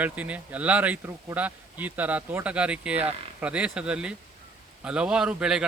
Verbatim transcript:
ಹೇಳ್ತೀನಿ. ಎಲ್ಲ ರೈತರು ಕೂಡ ಈ ಥರ ತೋಟಗಾರಿಕೆಯ ಪ್ರದೇಶದಲ್ಲಿ ಹಲವಾರು ಬೆಳೆಗಳ